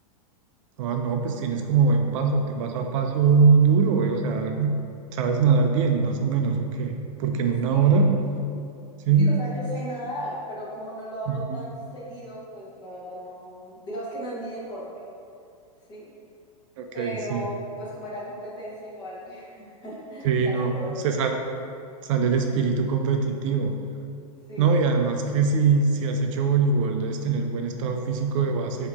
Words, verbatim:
Ah, no, pues tienes como buen paso, que paso a paso duro, güey, o sea, sabes nadar bien, más o menos, ¿o qué? Porque en una hora, Sí, o ¿sí? sea, yo sé nadar, pero como no lo hago Ujú. tan seguido, pues la verdad no, digamos que no es mi deporte, ¿sí? Ok, sí. Pero pues como en la competencia igual Sí, sale el no, se sa- profesional. sale el espíritu competitivo. No, y Sí. además que si, si has hecho voleibol, debes tener buen estado físico de base